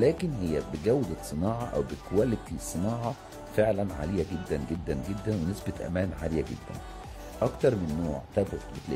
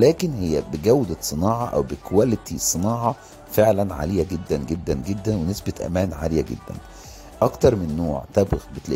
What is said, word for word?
لكن هي بجودة صناعة أو بكواليتي صناعة فعلا عالية جدا جدا جدا ونسبة أمان عالية جدا. أكتر من نوع تبغ بتلاقيه